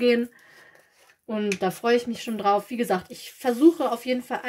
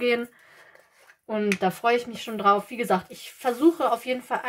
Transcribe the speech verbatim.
gehen. Und da freue ich mich schon drauf. Wie gesagt, ich versuche auf jeden Fall